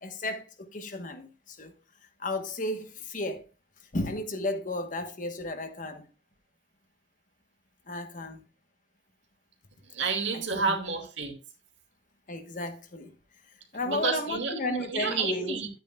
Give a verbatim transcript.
except occasionally. So I would say fear. I need to let go of that fear so that I can I can And you need I to have can more faith exactly. And I'm, because I'm you know, working on it you know, anyways. easy.